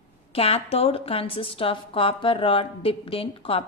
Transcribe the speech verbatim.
Cathode consists of copper rod dipped in copper.